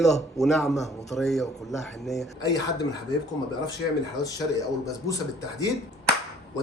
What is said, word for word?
وناعمه وطريه وكلها حنيه. اي حد من حبايبكم ما بيعرفش يعمل الحلويات الشرقي او البسبوسه بالتحديد